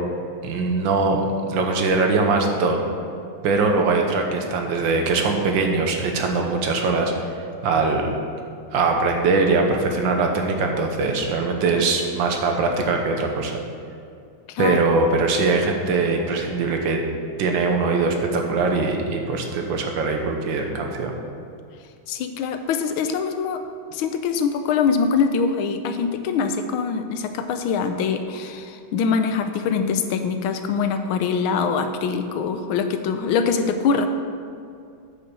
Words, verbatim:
no lo consideraría más top, pero luego hay otras que están desde que son pequeños echando muchas horas al, a aprender y a perfeccionar la técnica, entonces realmente es más la práctica que otra cosa. Claro. Pero, pero sí hay gente imprescindible que tiene un oído espectacular y, y pues te puede sacar ahí cualquier canción. Sí, claro. Pues es, es lo mismo, siento que es un poco lo mismo con el dibujo. Hay, hay gente que nace con esa capacidad de, de manejar diferentes técnicas como en acuarela o acrílico o lo que, tú, lo que se te ocurra.